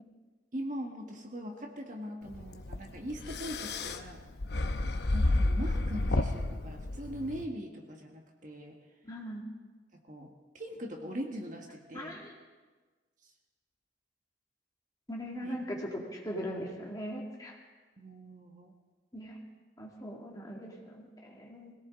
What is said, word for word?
今思うとすごい分かってたなと思うのが、なんかイーストブルーとしてはマークの刺繍だから普通のネイビーとかじゃなくて、うん、なんかこうピンクとかオレンジの出してて、これがなんかちょっとくすぐるんですよね。もうね。あ、そうなんですよね。